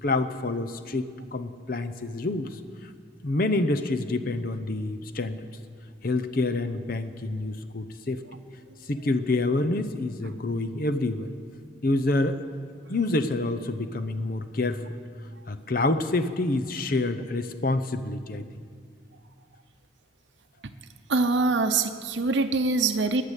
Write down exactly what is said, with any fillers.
cloud follows strict compliances rules. Many industries depend on the standards. Healthcare and banking use code safety. Security awareness is uh, growing everywhere. User, users are also becoming more careful. Uh, cloud safety is shared responsibility, I think. Uh, security is very